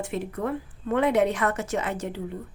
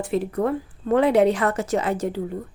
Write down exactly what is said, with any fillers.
Virgo, mulai dari hal kecil aja dulu.